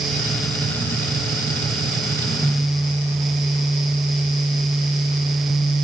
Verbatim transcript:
(no speech)